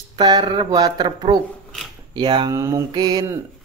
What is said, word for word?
Monster waterproof yang mungkin